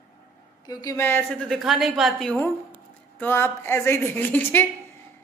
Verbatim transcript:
क्योंकि मैं ऐसे तो दिखा नहीं पाती हूँ, तो आप ऐसे ही देख लीजिए।